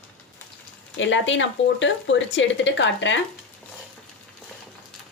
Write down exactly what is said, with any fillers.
எல்லாத்தையும் நான் போட்டு பொரிச்சு எடுத்துட்டு காட்டுறேன்.